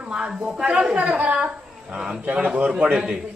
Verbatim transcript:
आमच्याकडे घोरपड येते.